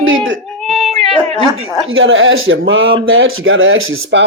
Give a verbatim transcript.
need to, you, you gotta ask your mom that. You gotta ask your spouse.